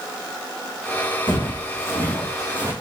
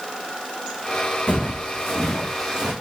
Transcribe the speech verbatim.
(no speech)